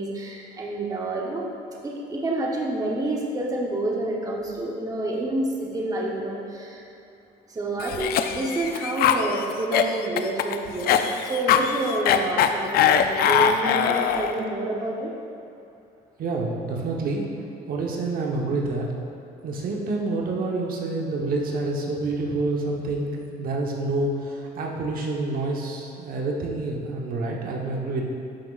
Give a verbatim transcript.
and uh, you know he, he can achieve many skills and goals when it comes to you know in city life, you know. So I think this is how the city life and village life looks like. So what is your uh, point of view? Do you want to tell me more about it? Yeah, definitely. What you said, I'm agree with that. At the same time, whatever you say, the village side is so beautiful, something there is no air pollution, noise, everything. I'm right. I agree with